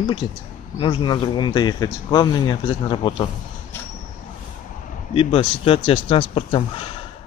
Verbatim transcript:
Будет. Можно на другом доехать. Главное не опоздать на работу. Либо ситуация с транспортом